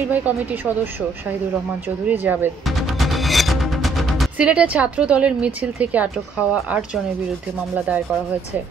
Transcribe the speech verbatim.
নির্বাহী কমিটির সদস্য শাহিদুর রহমান চৌধুরী জাবেদ। সিলেটে ছাত্র দলের মিছিল থেকে আটক হওয়া আট জনের বিরুদ্ধে মামলা দায়ের করা হয়েছে।